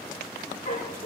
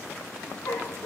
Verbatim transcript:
(no speech)